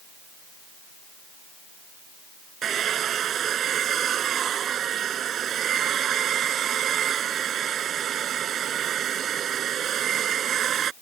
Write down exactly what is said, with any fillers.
(no speech)